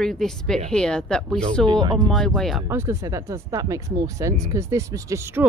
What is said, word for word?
through this bit yes. here that we saw on my way up. I was going to say that does that makes more sense because mm. this was destroyed.